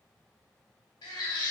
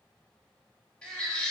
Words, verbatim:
(no speech)